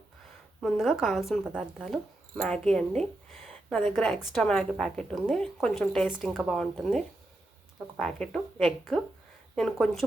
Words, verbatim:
ముందుగా కావాల్సిన పదార్థాలు మ్యాగీ అండి. నా దగ్గర ఎక్స్ట్రా మ్యాగీ ప్యాకెట్ ఉంది, కొంచెం టేస్ట్ ఇంకా బాగుంటుంది. ఒక ప్యాకెట్ ఎగ్, నేను కొంచెం